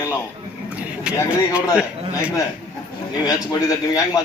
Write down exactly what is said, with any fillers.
ಯಾಕಂದ್ರೆ ಗೌಡ್ರ ನಾಯ್ಕ್ರ ನೀವು ಹೆಚ್ಚು ಕೊಟ್ಟಿದ್ರೆ ನಿಮ್ಗೆ ಹೆಂಗ್